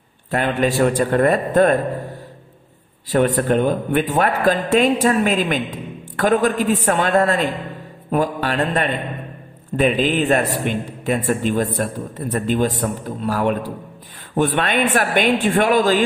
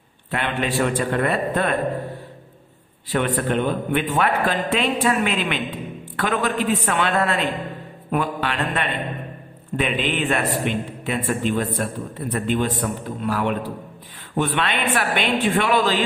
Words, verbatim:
काय म्हटलंय शेवटच्या कडव्यात तर शेवटचं कडवं विथ व्हॉट कंटेंट अँड मेरीमेंट खरोखर किती समाधानाने व आनंदाने देअर डेज आर स्पेंट त्यांचा दिवस जातो त्यांचा दिवस संपतो मावळतो whose minds are bent to follow the